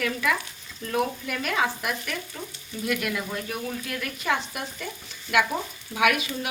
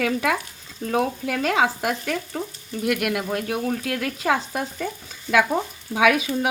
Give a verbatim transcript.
ফ্লেমটা লো ফ্লেমে আস্তে আস্তে একটু ভেজে নেব। এই যে উল্টিয়ে দিচ্ছি আস্তে আস্তে, দেখো ভারী সুন্দর